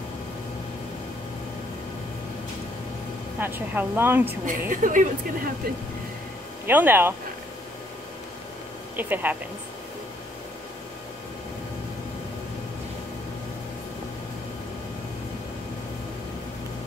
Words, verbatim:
Not sure how long to wait. Wait, what's gonna happen? You'll know. If it happens.